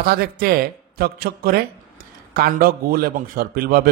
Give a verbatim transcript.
পাতা দেখতে চকচক করে, কাণ্ড গোল এবং সর্পিলভাবে